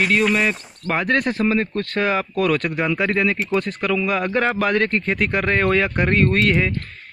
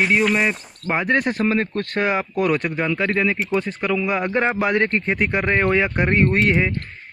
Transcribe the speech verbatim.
Video में बाजरे से संबंधित कुछ आपको रोचक जानकारी देने की कोशिश करूंगा। अगर आप बाजरे की खेती कर रहे हो या करी हुई है